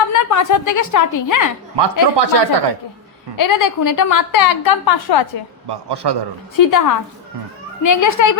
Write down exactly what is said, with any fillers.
আপনার পাঁচ হাজার থেকে স্টার্টিং। হ্যাঁ মাত্র পাঁচ হাজার টাকায়। এটা দেখুন, এটা মাত্র এক গ্রাম পাঁচশো আছে। বাহ অসাধারণ। সীতাহার নেকলেস টাইপের